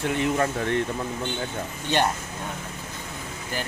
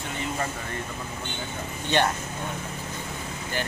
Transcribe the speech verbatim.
Hasil iuran dari teman-teman S A? Iya.